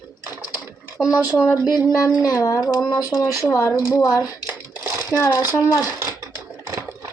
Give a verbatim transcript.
Ondan sonra bilmem ne var. Ondan sonra şu var, bu var. Ne ararsan var.